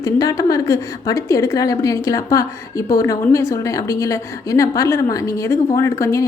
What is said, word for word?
திண்டாட்டமாக இருக்குது, படுத்து எடுக்கிறாள் அப்படின்னு நினைக்கல. அப்பா இப்போ ஒரு நான் உண்மையை சொல்கிறேன் அப்படிங்கல. என்ன பார்லரம்மா, நீங்கள் எதுக்கு ஃபோன் எடுக்க வந்தீங்க